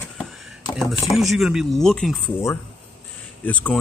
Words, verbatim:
And the fuse you're going to be looking for is going